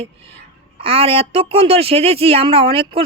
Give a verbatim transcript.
আর এতক্ষণ ধরে সেজেছি আমরা, অনেকক্ষণ